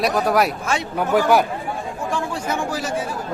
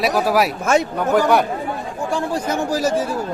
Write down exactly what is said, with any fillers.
কত ভাই? ভাই নব্বই পার, পঁচানব্বই ছিয়ানব্বই দিয়ে দেবো।